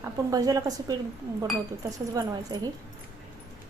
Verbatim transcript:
आपण भज्याला कसं पीठ बनवतो तसंच बनवायचं आहे.